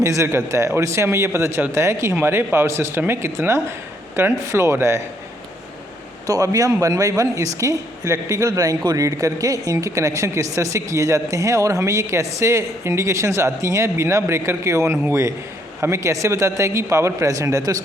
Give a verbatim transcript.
Measure करता है और इससे हमें ये पता चलता है कि हमारे पावर सिस्टम में कितना करंट फ्लो हो रहा है। तो अभी हम वन बाई वन इसकी इलेक्ट्रिकल ड्राइंग को रीड करके इनके कनेक्शन किस तरह से किए जाते हैं और हमें ये कैसे इंडिकेशंस आती हैं बिना ब्रेकर के ऑन हुए, हमें कैसे बताता है कि पावर प्रेजेंट है। तो